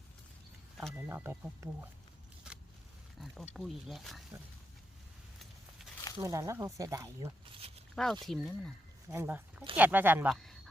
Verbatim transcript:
เอาแล้วเอาไปพ่อปูพ่อปูอีกแล้วเมื่อนั้นเราคงเสียดายอยู่ว่าเอาทิมนั่นน่ะนั่นบ่เขาเกลียดประจันบ่